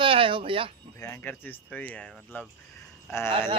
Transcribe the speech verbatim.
है हो भैया भयंकर चीज तो ही है मतलब